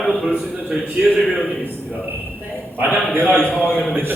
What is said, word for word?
볼 수 있는 저희 지혜슬 배우님이 있습니다. 네. 만약 내가 이 상황이면